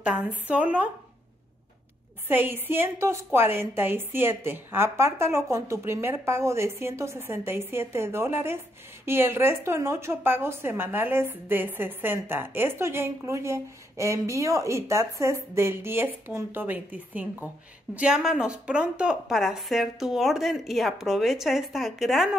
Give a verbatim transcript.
tan solo seiscientos cuarenta y siete. Apártalo con tu primer pago de ciento sesenta y siete dólares y el resto en ocho pagos semanales de sesenta. Esto ya incluye envío y taxes del diez punto veinticinco. Llámanos pronto para hacer tu orden y aprovecha esta gran